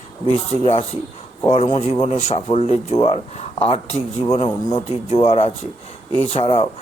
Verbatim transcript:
বৃশ্চিক রাশি, কর্মজীবনে সাফল্যের জোয়ার, আর্থিক জীবনে উন্নতির জোয়ার আছে। এছাড়াও